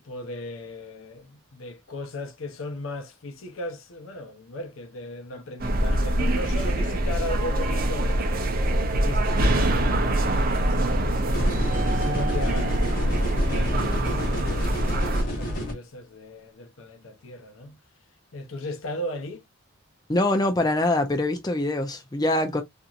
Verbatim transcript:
tipo de, de cosas que son más físicas, bueno, a ver, que de un aprendizaje, no solo visitar algo bonito, curiosas de, del planeta Tierra, ¿no? ¿Tú has estado allí? No, no, para nada, pero he visto videos. Ya